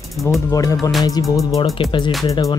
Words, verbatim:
बहुत बढ़िया बनाई बहुत बड़ कैपेसिटी बना